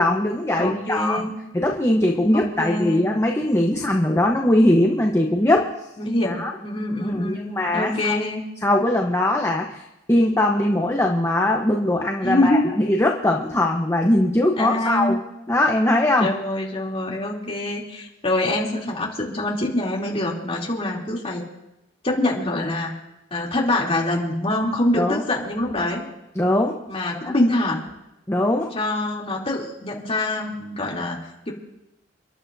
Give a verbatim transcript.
Chọn đứng dậy Chọn chọn. Thì tất nhiên chị cũng giúp, okay. Tại vì á, mấy cái miếng xanh rồi đó nó nguy hiểm nên chị cũng giúp. Nguy hiểm. Ừ, ừ, ừ. Nhưng mà okay. sau cái lần đó là yên tâm đi, mỗi lần mà bưng đồ ăn ra bàn đi rất cẩn thận và nhìn trước ngó à. sau. Đó, em thấy không? Rồi, rồi, ok. Rồi em sẽ phải áp dụng cho con chip nhà em mới được. Nói chung là cứ phải chấp nhận gọi là uh, thất bại vài lần, đúng không? Không được Đúng. tức giận những lúc đấy. Đúng. Mà cứ bình thản. Đúng. Cho nó tự nhận ra gọi là